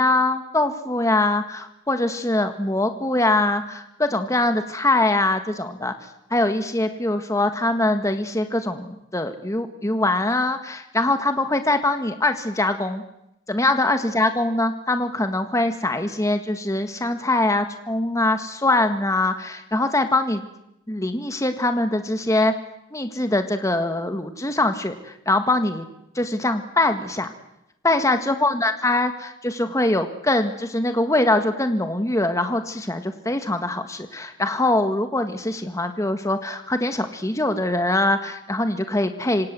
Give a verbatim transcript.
啊，豆腐呀，或者是蘑菇呀，各种各样的菜呀这种的，还有一些譬如说他们的一些各种的鱼鱼丸啊，然后他们会再帮你二次加工。怎么样的二次加工呢？他们可能会撒一些就是香菜啊、葱啊、蒜啊，然后再帮你淋一些他们的这些秘制的这个卤汁上去，然后帮你就是这样拌一下。拌一下之后呢，它就是会有更就是那个味道就更浓郁了，然后吃起来就非常的好吃。然后如果你是喜欢，比如说喝点小啤酒的人啊，然后你就可以配